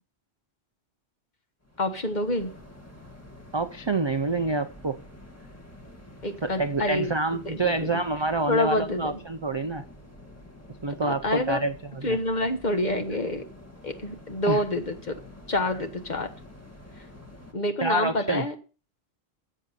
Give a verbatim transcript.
Option दोगे? Option नहीं मिलेंगे आपको। एक तो अ- अरे एग्जाम दे, जो एग्जाम हमारा होने थोड़ा बहुत वाला दे तो दो। ऑप्शन थोड़ी ना है। उसमें तो आपको अरे तो डायरेक्ट जवाब है। फिर नंबर थोड़ी आएंगे। ए, दो दे दो, चलो चार दे दो, चार। मेरे को चार नाम पता ऑप्शन। है।